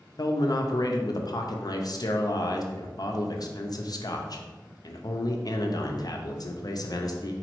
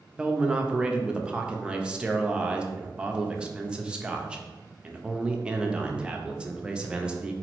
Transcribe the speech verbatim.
Feldman operated with a pocket knife sterilized and a bottle of expensive scotch, and only anodyne tablets in place of anesthesia.